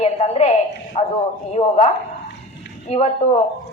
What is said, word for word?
ಅಂತಂದ್ರೆ ಅದು ಯೋಗ. ಇವತ್ತು